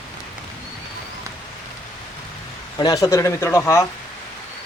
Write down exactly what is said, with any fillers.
आणि अशा तऱ्हेने मित्रांनो हा